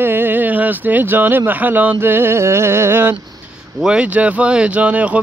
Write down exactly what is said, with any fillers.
هستی جان محلاندن وی جفای جان خوب